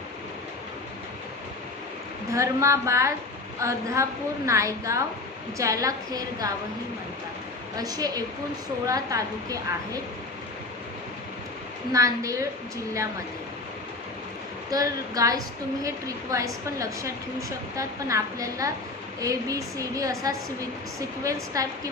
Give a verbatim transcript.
धर्माबाद, अर्धापूर, नायगाव, ज्याला खेर गावही म्हणतात, असे एकूण सोळा तालुके आहेत नांदेड जिल्ह्यामध्ये. तर गाईज तुम्ही हे ट्रिक वाईज पण लक्षात ठेवू शकतात, पण आपल्याला ए बी सी डी असा सिक्वेन्स टाईप